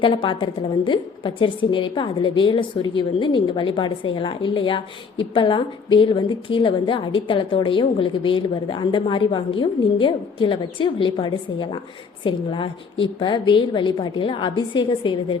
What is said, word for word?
பித்தளை பாத்திரத்தில் வந்து பச்சரிசி நிரப்பி அதில் வேலை சொருகி வந்து நீங்கள் வழிபாடு செய்யலாம். இல்லையா இப்போல்லாம் வேல் வந்து கீழே வந்து அடித்தளத்தோடையே உங்களுக்கு வேல் வருது, அந்த மாதிரி வாங்கியும் நீங்கள் கீழே வச்சு வழிபாடு செய்யலாம். சரிங்களா? இப்போ வேல் வழிபாட்டில் அபிஷேகம் செய்வதற்கு